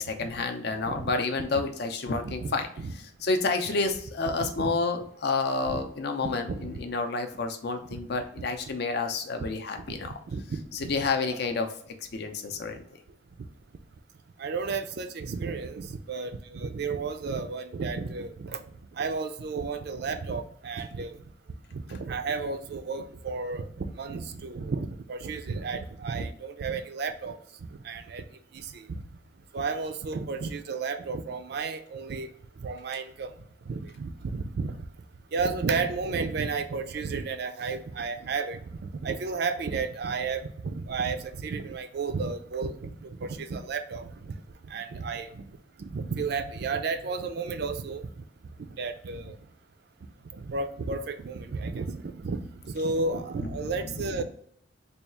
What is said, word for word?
second hand and all, but even though it's actually working fine. So it's actually a, s- a- a small uh, you know moment in, in our life, or small thing, but it actually made us uh, very happy now. So do you have any kind of experiences or anything? I don't have such experience, but uh, there was a one that uh, I also want a laptop, and uh, I have also worked for months to purchase it. And I don't have any laptops and any P C, so I've also purchased a laptop from my only from my income only. Yeah, so that moment when I purchased it and I have, I have it, I feel happy that I have I have succeeded in my goal, the goal to purchase a laptop, and I feel happy. Yeah, that was a moment also, that uh, per- perfect moment, I can say. So uh, let's uh,